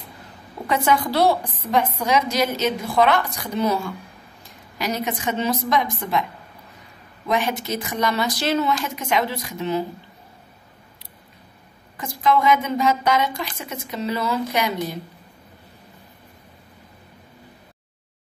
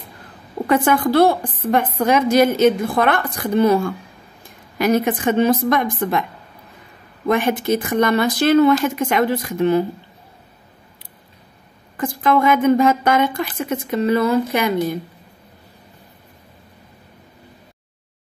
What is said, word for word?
وكتاخذوا الصبع الصغير ديال اليد الاخرى تخدموها، يعني كتخدموا صبع بصبع، واحد كيدخل لا ماشين وواحد كتعاودوا تخدموه. كتبقاو غادين بهذه الطريقه حتى كتكملوهم كاملين.